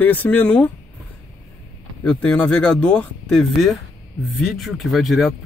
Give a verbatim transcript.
tem esse menu, eu tenho navegador, T V, vídeo, que vai direto